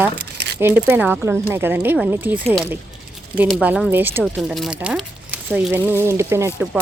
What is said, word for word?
ఎండిపోయిన ఆకులు ఉంటున్నాయి కదండి, ఇవన్నీ తీసేయాలి. దీని బలం వేస్ట్ అవుతుందన్నమాట. సో ఇవన్నీ ఎండిపోయినట్టు